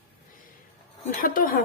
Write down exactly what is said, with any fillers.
نحطوها